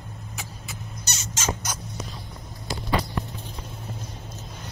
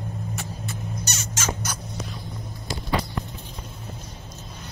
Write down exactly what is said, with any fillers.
(no speech)